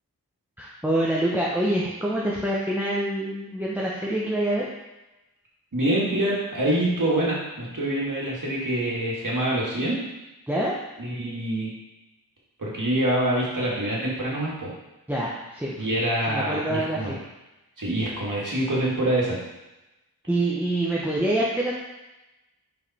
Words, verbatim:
Hola Luca, oye, ¿cómo te fue al final viendo la serie que iba a ver? Bien, Pilar, ahí estuvo buena. Me estuve viendo ahí la serie que se llama Los cien ¿Ya? y porque yo llevaba vista la primera temporada nomás, po. Ya, sí, Y sí me era, acuerdo de y es algo como, así. sí, y es como de cinco temporadas esa. ¿Y, y me podría ir a enterar?